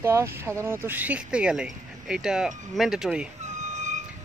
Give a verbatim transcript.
সাধারণত শিখতে গেলে এটা ম্যান্ডেটরি।